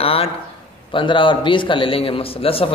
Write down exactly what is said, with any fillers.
आठ पंद्रह और बीस का ले लेंगे मस्त।